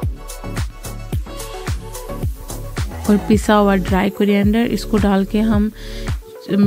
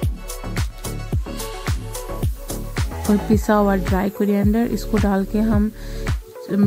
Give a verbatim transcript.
और पिसा हुआ ड्राई कोरिएंडर, इसको डाल के हम